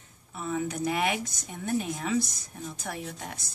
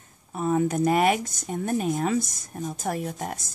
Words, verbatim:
on the nags and the nams, and I'll tell you what that